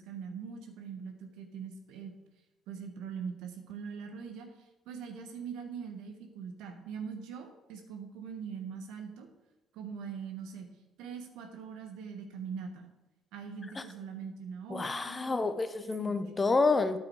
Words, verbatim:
caminar mucho, por ejemplo, tú que tienes eh, pues el problemita así con lo de la rodilla, pues ahí ya se mira el nivel de dificultad. Digamos, yo escojo como el nivel más alto, como de, no sé, tres, cuatro horas de, de caminata. Hay gente que solamente una hora. ¡Wow! Eso es un montón.